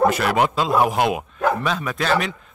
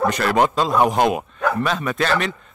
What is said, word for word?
مش هيبطل هوهوه، مهما تعمل